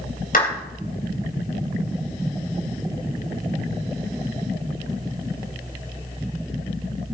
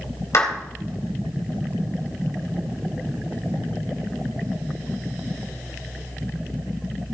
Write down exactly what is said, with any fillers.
(no speech)